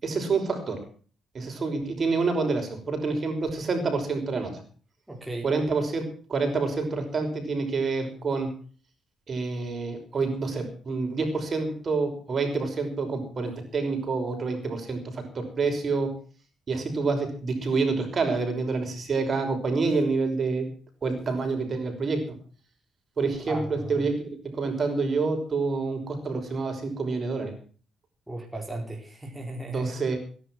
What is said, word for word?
Ese es un factor. Ese es un, y tiene una ponderación. Por otro ejemplo, sesenta por ciento de la nota. Okay. cuarenta por ciento, cuarenta por ciento restante tiene que ver con, eh, hoy, no sé, un diez por ciento o veinte por ciento componentes técnicos, otro veinte por ciento factor precio, y así tú vas distribuyendo tu escala, dependiendo de la necesidad de cada compañía y el nivel de, o el tamaño que tenga el proyecto. Por ejemplo, ah, este proyecto que estoy comentando yo tuvo un costo aproximado de cinco millones de dólares. Uf, bastante. Entonces,